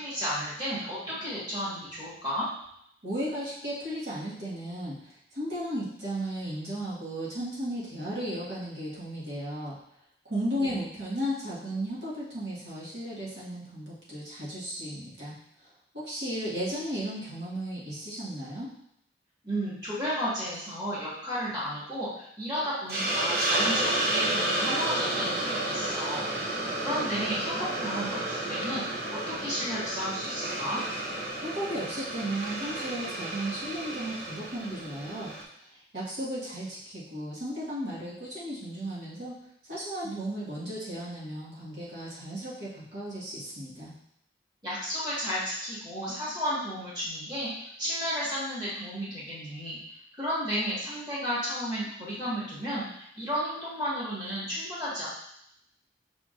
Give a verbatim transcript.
풀리지 않을 땐 어떻게 대처하는 게 좋을까? 오해가 쉽게 풀리지 않을 때는 상대방 입장을 인정하고 천천히 대화를 이어가는 게 도움이 돼요. 공동의 목표나 작은 협업을 통해서 신뢰를 쌓는 방법도 자주 쓰입니다. 혹시 예전에 이런 경험이 있으셨나요? 음, 조별과제에서 역할을 나누고 일하다 보니까 자연스럽게 더 협업했던 기억이 있어. 그런데 협업 경험이 없을 때는 어떻게 신뢰를 쌓을 수 있을까? 협업이 없을 때는 평소에 작은 신뢰 행동을 반복하는 게 좋아요. 약속을 잘 지키고 상대방 말을 꾸준히 존중하면서 사소한 도움을 먼저 제안하면 관계가 자연스럽게 가까워질 수 있습니다. 약속을 잘 지키고 사소한 도움을 주는 게 신뢰를 쌓는 데 도움이 되겠네. 그런데 상대가 처음엔 거리감을 두면 이런 행동만으로는 충분하지 않아.